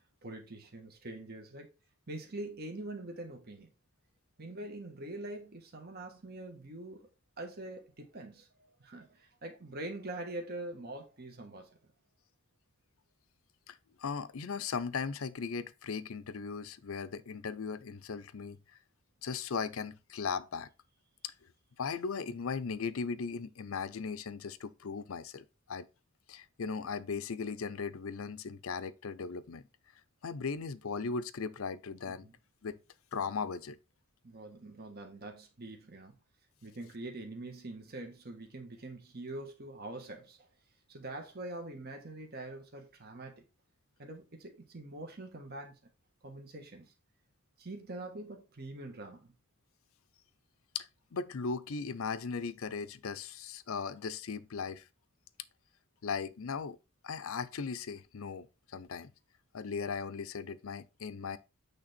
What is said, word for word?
politicians, strangers, like basically anyone with an opinion. Meanwhile, in real life, if someone asks me a view, I say depends. Like brain gladiator, mouthpiece ambassador. Uh, you know, sometimes I create fake interviews where the interviewer insults me just so I can clap back. Why do I invite negativity in imagination just to prove myself? I, you know, I basically generate villains in character development. My brain is Bollywood script writer than with trauma budget. Bro, bro that, that's deep, you know. We can create enemies inside so we can become heroes to ourselves. So that's why our imaginary dialogues are dramatic. Kind of, it's a, it's emotional compensa- compensations. Cheap therapy, but premium drama. But low-key imaginary courage does uh, just save life. Like now, I actually say no sometimes. Earlier, I only said it my in my